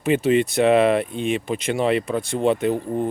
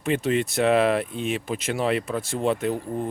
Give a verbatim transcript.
опитується і починає працювати у